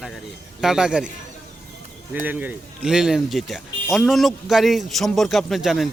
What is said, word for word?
Tata গাড়ি, linen গাড়ি, linen যেটা। অন্য অন্য গাড়ি সম্পর্কে আপনি জানেন